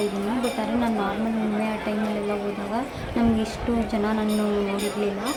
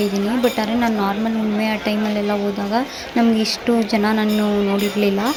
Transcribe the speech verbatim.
ಇದ್ದೀನಿ. ಬಟ್ ಆದರೆ ನಾನು ನಾರ್ಮಲ್ ಹುಣ್ಣಿಮೆ ಆ ಟೈಮಲ್ಲೆಲ್ಲ ಹೋದಾಗ ನಮ್ಗೆ ಇಷ್ಟು ಜನ ನಾನು ನೋಡಿರಲಿಲ್ಲ.